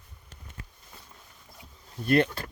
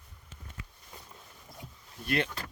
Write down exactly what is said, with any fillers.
Є